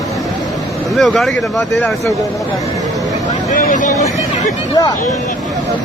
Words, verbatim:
没有搞那个的嘛，对了，收工了嘛。